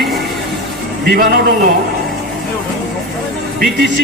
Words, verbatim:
बिबानाव दङ बिटिसि